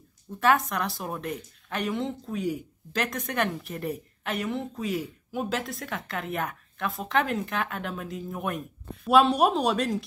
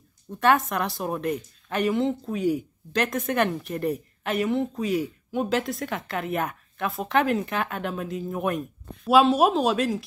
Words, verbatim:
uta sara soro de ayemu kuye bete se ga nkede ayemu kuye ngo bete se ka kariya ka fo ka be nka adamandi nyogoyin wa mogo mogo be